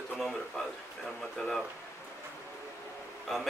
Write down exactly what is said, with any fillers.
En tu nombre, Padre, mi alma te alaba. Amén.